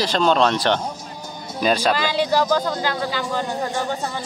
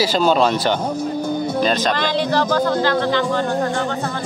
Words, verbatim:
सम्म रहन्छ मेयर साहबले जबसम्म राम्रो काम गर्नुहुन्छ जबसम्म